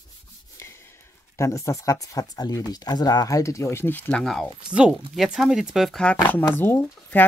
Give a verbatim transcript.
dann ist das ratzfatz erledigt. Also da haltet ihr euch nicht lange auf. So, jetzt haben wir die zwölf Karten schon mal so fertig